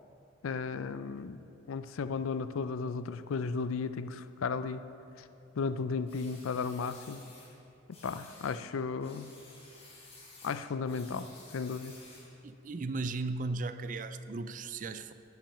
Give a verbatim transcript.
Ahm, onde se abandona todas as outras coisas do dia e tem que se focar ali durante um tempinho para dar o máximo. Epá, acho, acho fundamental, sem dúvida. E imagino quando já criaste grupos sociais